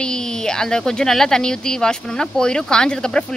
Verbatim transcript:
அந்த கொஞ்சம் நல்லா தண்ணி ஊற்றி வாஷ் பண்ணோம்னா போயிடும். காஞ்சதுக்கப்புறம் ஃபுல்